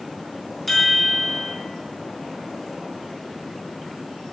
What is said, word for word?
(no speech)